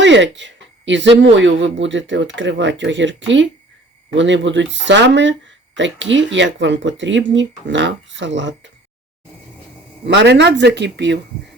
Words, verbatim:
стоять, і зимою ви будете відкривати огірки, вони будуть саме такі, як вам потрібні на салат. Маринад закипів.